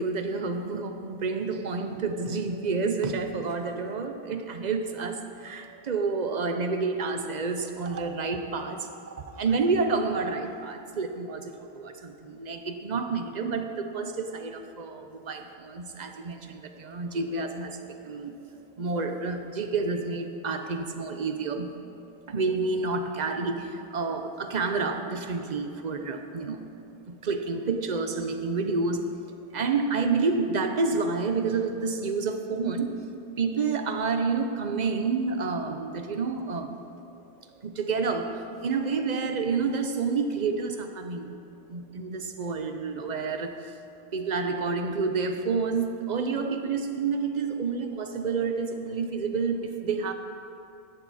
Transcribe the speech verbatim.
that you have to bring the point to the G P S, which I forgot that you know it helps us to uh, navigate ourselves on the right paths. And when we are talking about right paths, let me also talk about something negative, not negative, but the positive side of uh, mobile phones. As you mentioned that you know G P S has become more, uh, G P S has made our things more easier. We need not carry uh, a camera differently for uh, you know clicking pictures or making videos. And I believe that is why, because of this use of phone, people are you know coming uh, that you know uh, together in a way where you know there's so many creators are coming in, in this world where people are recording through their phones. Earlier people used to think that it is only possible or it is only feasible if they have